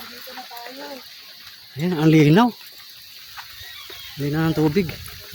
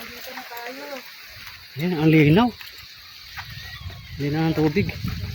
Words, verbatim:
Dito na tayo. Ayan, ang linaw. Linaw ng tubig.